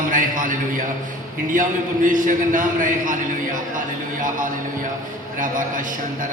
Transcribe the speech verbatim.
रहे hallelujah, India में परमेश्वर का नाम रहे हालेलुया हालेलुया हालेलुया। रबा का शंदर